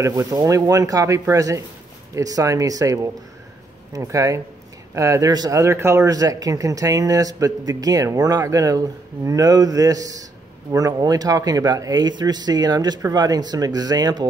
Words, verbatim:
But with only one copy present, it's Siamese Sable. Okay. Uh, there's other colors that can contain this, but again, we're not going to know this. We're not only talking about A through C, and I'm just providing some examples